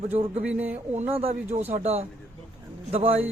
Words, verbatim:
ਬਜ਼ੁਰਗ ਵੀ ਨੇ, ਉਹਨਾਂ ਦਾ ਵੀ ਜੋ ਸਾਡਾ ਦਵਾਈ